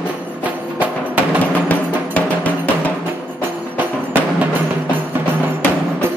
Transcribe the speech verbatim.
(no speech)